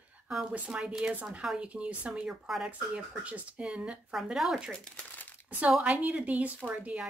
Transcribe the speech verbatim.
uh, with some ideas on how you can use some of your products that you have purchased in from the Dollar Tree. So I needed these for a D I